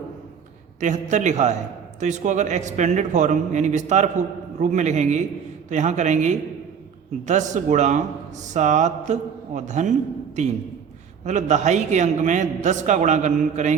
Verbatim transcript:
तिहत्तर लिखा है, तो इसको अगर एक्सपेंडेड फॉर्म यानी विस्तार रूप में लिखेंगे तो यहाँ करेंगे दस गुणा सात और धन तीन, मतलब दहाई के अंक में दस का गुणा करेंगे